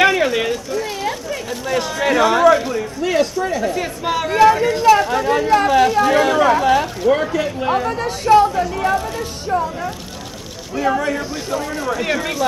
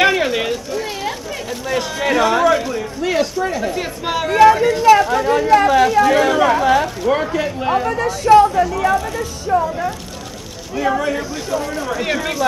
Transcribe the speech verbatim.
Down here, Leah. And Leah straight on. On the right, please. Leah, straight ahead. See a smile right on your left. On your left. Leah, on your left. Work it, Leah. Over the shoulder, Leah, over the shoulder. Leah, right here, please. Over the right.